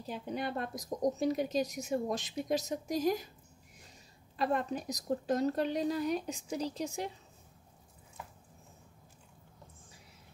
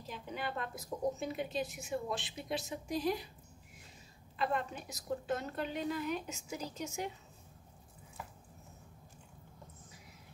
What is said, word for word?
क्या करना है, अब आप इसको ओपन करके अच्छे से वॉश भी कर सकते हैं। अब आपने इसको टर्न कर लेना है इस तरीके से।